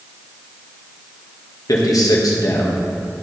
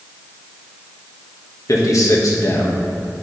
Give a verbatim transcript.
fifty-six down.